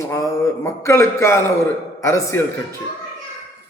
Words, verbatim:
மக்களுக்கான ஒரு அரசியல் கட்சி.